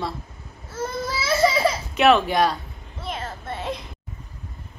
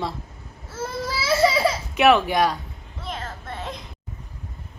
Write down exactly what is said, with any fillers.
क्या हो गया?